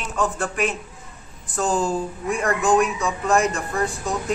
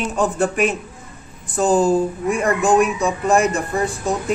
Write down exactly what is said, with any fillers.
of the paint. So we are going to apply the first coating